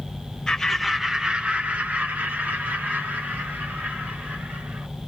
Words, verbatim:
(no speech)